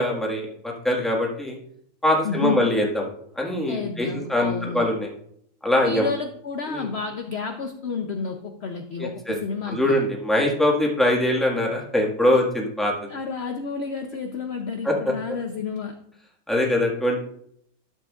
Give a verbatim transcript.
మరి బతకాలి కాబట్టి పాత సినిమా హుహు. మళ్ళీ యేద్దాం అని చేసిన చేద్దాం. అవును. సందర్భాలున్నాయి. అలా ఇంగ హీరోలకు కూడా హ్మ్. బాగా గ్యాపొస్తూ ఉంటుంది ఒక్కొక్కళ్ళకి. యెస్. ఒక్కొక్క యెస్. ఇప్పుడు సినిమాకి. జూడండి 'మహేష్ బాబుది' ఇప్పుడు ఐదేళ్ళన్నారా? ఎప్పుడో వచ్చింది పాతది. ఆ 'రాజమౌళి' గారి చేతిలో పడ్డారిప్పుడు రాదు ఆ సినిమా. అదే కదా! ట్వెన్